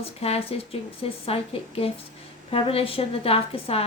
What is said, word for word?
cases, jinxes, psychic gifts, premonition, the darker side.